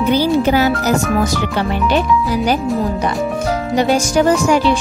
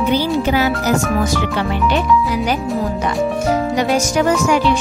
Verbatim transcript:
green gram is most recommended, and then moong dal. The vegetables that you